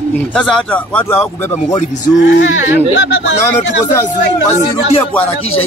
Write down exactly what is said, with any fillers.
Sasa hata watu hawakubeba mgoli vizuri. Na wametukosea wasirudie kuharakisha.